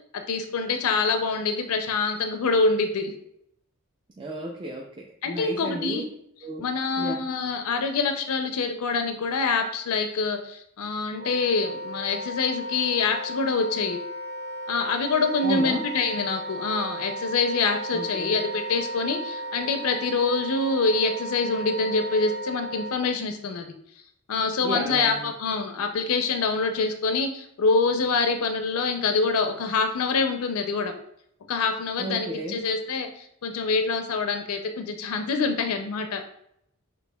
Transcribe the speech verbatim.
అది తీసుకుంటే చాలా బావుండిద్ది. ప్రశాంతంగా కూడా ఉండిద్ది. ఓకే. ఓకే. అంటే నైస్ ఇంకొకటి అండి. హ్మ్. మన యాహ్! ఆరోగ్య లక్షణాలు చేరుకోవడానికి కూడా యాప్స్ లైక్ ఆహ్, అంటే మన ఎక్సర్‌సైజ్‌కి యాప్స్ గూడా వచ్చాయి. ఆ! అవి గూడా కొంచెం అవునా? బెనిఫిట్ అయింది నాకు. ఆ! Exercise apps okay. వచ్చాయి. అది పెట్టేసుకొని అంటే ప్రతిరోజు ఈ ఎక్సర్‌సైజ్ ఉండిద్దని చెప్పేసేసి మనకి ఇన్ఫర్మేషన్ ఇస్తుందది. ఆ! So, once yeah! ఆ యాహ్! యాప్ అవును. అప్లికేషన్ డౌన్‌లోడ్ చేసుకొని రోజువారీ పనుల్లో ఇంక అది గూడా ఒక హాఫ్ అన్ అవరే ఉంటుంది అది గూడా. ఒక హాఫ్ అన్ అవర్ ఓకే. దానికిచ్చేసేస్తే కొంచెం వెయిట్ లాస్ అవ్వడానికైతే కొంచెం ఛాన్సెస్ ఉంటాయన్నమాట.